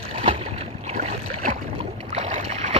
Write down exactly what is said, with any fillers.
(no speech)